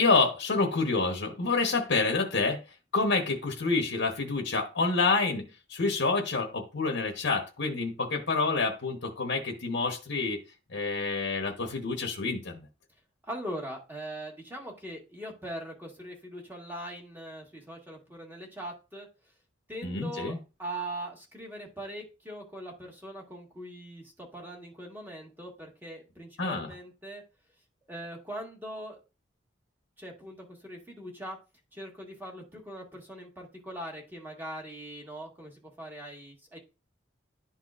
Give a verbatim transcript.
Io sono curioso, vorrei sapere da te com'è che costruisci la fiducia online, sui social oppure nelle chat. Quindi in poche parole, appunto, com'è che ti mostri, ehm, la tua fiducia su internet. Allora, ehm, diciamo che io per costruire fiducia online eh, sui social oppure nelle chat, Mh, sì, tendo a scrivere parecchio con la persona con cui sto parlando in quel momento, perché ah, principalmente, ehm, quando c'è appunto a costruire fiducia, cerco di farlo più con una persona in particolare che magari, no, come si può fare ai s ai